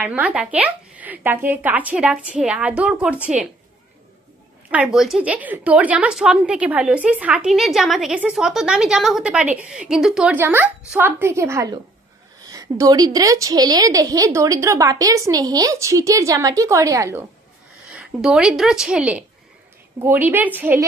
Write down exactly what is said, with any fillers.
আর মা তাকে তাকে কাছে রাখছে, আদর করছে আর বলছে যে তোর জামা সব থেকে ভালো, সেই সাটিনের জামা থেকে, সে শত দামি জামা হতে পারে কিন্তু তোর জামা সব থেকে ভালো। দরিদ্র ছেলের দেহে দরিদ্র বাপের স্নেহে ছিটের জামাটি করে আলো। দরিদ্র ছেলে, গরিবের ছেলে